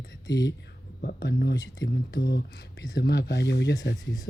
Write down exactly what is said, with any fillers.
ตติอุปปันโนชติมันโตภิสมากายโยยัสสะสิโส